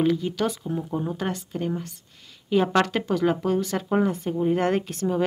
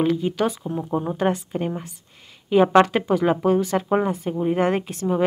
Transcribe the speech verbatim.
bolillitos como con otras cremas. Y aparte pues la puedo usar con la seguridad de que si me voy